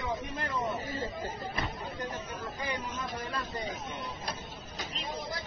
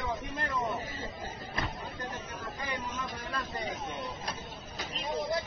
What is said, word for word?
Primero, hacemos más adelante.